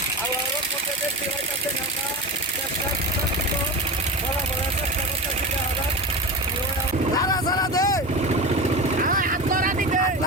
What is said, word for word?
আল্লাহর রহমতে দেখতে পাইতেছেন আমরা চেষ্টার বরাবর চেষ্টা করতেছি। যারা যারা দে